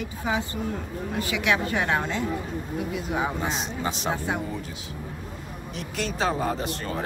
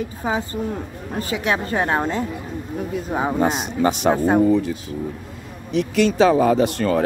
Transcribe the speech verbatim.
Eu faço um, um check-up geral, né? No visual, na, na, na saúde e tudo. E quem tá lá da senhora?